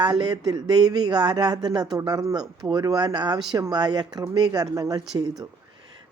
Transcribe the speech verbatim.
ആലയത്തിൽ ദൈവിക ആരാധന തുടർന്ന് പോരുവാൻ ആവശ്യമായ ക്രമീകരണങ്ങൾ ചെയ്തു.